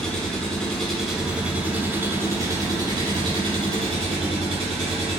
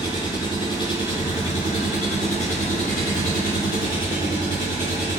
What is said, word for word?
(no speech)